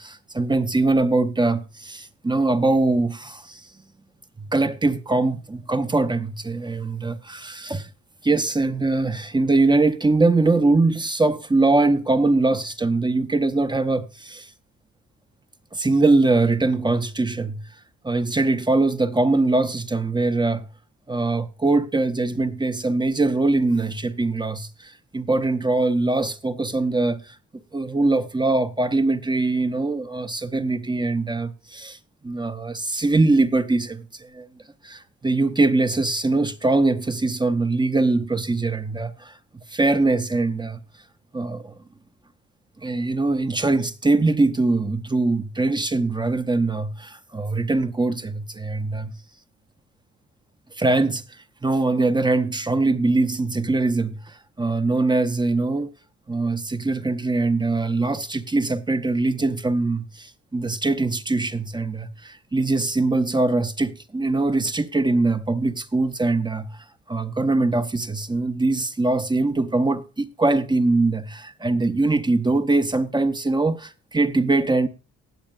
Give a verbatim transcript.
sometimes even about uh, you know above collective com- comfort, I would say. And uh, yes, and uh, in the United Kingdom, you know, rules of law and common law system, the U K does not have a single uh, written constitution. Uh, instead, it follows the common law system where uh, uh, court uh, judgment plays a major role in uh, shaping laws. Important law, laws focus on the uh, rule of law, parliamentary, you know, uh, sovereignty, and uh, uh, civil liberties, I would say. And uh, the U K places, you know, strong emphasis on legal procedure and uh, fairness and uh, uh, uh, you know ensuring stability to through tradition rather than uh, uh, written codes, I would say. And uh, France, you know, on the other hand, strongly believes in secularism, uh, known as uh, you know uh, secular country, and uh, law strictly separate religion from the state institutions. And uh, religious symbols are uh, strict, you know, restricted in uh, public schools and uh, uh, government offices. You know, these laws aim to promote equality in, and unity, though they sometimes, you know, create debate and